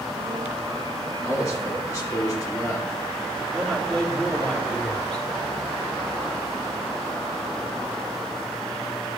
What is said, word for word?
I was exposed to that. Then I played more like the